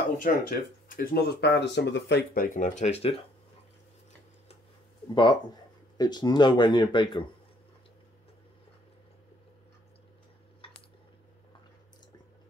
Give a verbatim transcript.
alternative. It's not as bad as some of the fake bacon I've tasted, but it's nowhere near bacon.